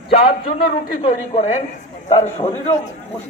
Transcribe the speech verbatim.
যার জন্য রুটি তৈরি করেন তার শরীরও